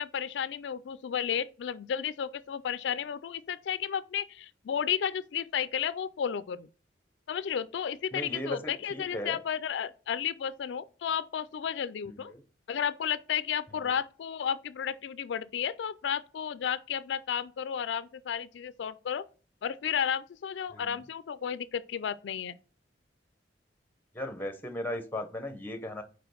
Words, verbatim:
मैं परेशानी में उठूं सुबह लेट, मतलब जल्दी सो के सुबह परेशानी में उठूं, इससे अच्छा है कि मैं अपने बॉडी का जो स्लीप साइकिल है वो फॉलो करूं। समझ रहे हो? तो इसी नहीं, तरीके ये से होता वैसे है कि अगर ठीक है। जैसे आप अगर अर्ली पर्सन हो तो आप सुबह जल्दी उठो। हम्म। अगर आपको लगता है कि आपको हम्म। रात को आपकी प्रोडक्टिविटी बढ़ती है तो आप रात को जाग के अपना काम करो, आराम से सारी चीजें सॉर्ट करो और फिर आराम से सो जाओ, आराम हम्म। से उठो, कोई दिक्कत की बात नहीं है। यार वैसे मेरा इस बात में ना ये कहना